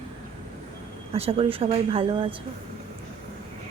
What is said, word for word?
আশা করি সবাই ভালো আছো।